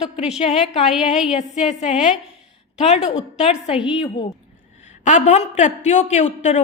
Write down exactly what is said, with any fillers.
तो कृशः कायः यस्य सः, थर्ड उत्तर सही हो। अब हम प्रत्ययों के उत्तरों